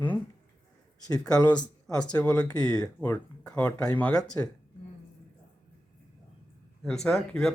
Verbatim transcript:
হুম শীতকালও আসছে বলে কি ওর খাওয়ার টাইম আগাচ্ছে? এলসা কী ব্যাপার?